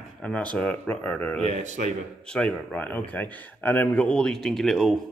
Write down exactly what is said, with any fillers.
And that's a rudder there. Yeah, slaver. Slaver, right, okay. And then we've got all these dinky little